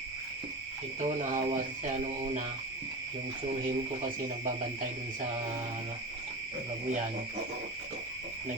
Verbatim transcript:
Ito, nahawa siya nung una. Yung tsuhin ko kasi nagbabantay dun sa babuyan.